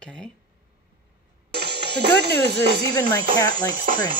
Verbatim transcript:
Okay. The good news is even my cat likes Prince.